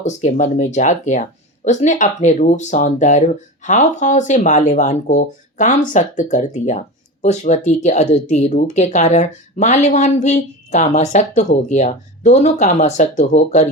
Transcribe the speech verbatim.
उसके मन में जाग गया। उसने अपने रूप, सौंदर्य, हाव भाव से माल्यवान को काम सक्त कर दिया। पुष्पवती के अद्वितीय रूप के कारण माल्यवान भी कामासक्त हो गया। दोनों कामासक्त होकर